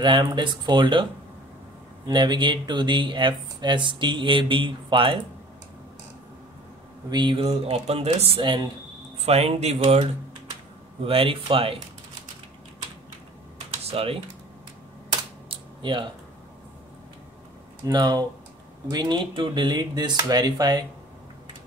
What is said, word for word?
RAM disk folder, navigate to the F S T A B file. We will open this and find the word verify. Sorry. Yeah. Now we need to delete this verify